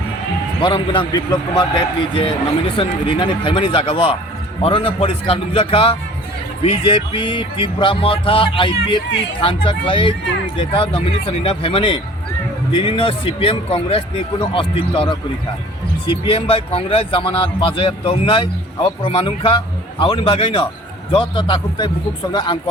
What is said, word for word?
गरम गोनां बिप्लब कुमार देवनि जे नमिनेशन रिनानि फाइमानि जागाव अरण्य परिष्कार नुजाखा बीजेपी त्रिपुरा मथा आईपीएफटी थांचा खलाय तुम जेता नमिनेशन रिना फाइमानि दिनिनो सीपीएम कांग्रेस नि कोनो अस्तित्व रखुरिखा सीपीएम बाय कांग्रेस जमानात बाजायाब दंनाय अब प्रमाणुखा आवनि बागैनो जत ताखुबताय बुकुक संगा आंक